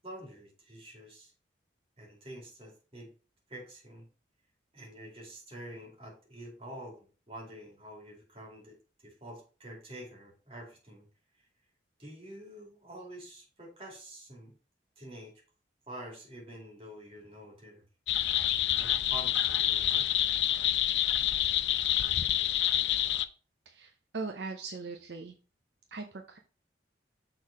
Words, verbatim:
laundry, dishes, and things that need fixing, and you're just staring at it all, wondering how you become the default caretaker of everything. Do you always procrastinate fires even though you know they're like harmful later? Oh, absolutely. I, proc-